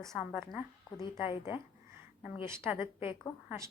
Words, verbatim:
ಸಾಂಬಾರನ್ನ ಕುದೀತಾ ಇದೆ. ನಮಗೆ ಎಷ್ಟು ಅದಕ್ಕೆ ಬೇಕು ಅಷ್ಟು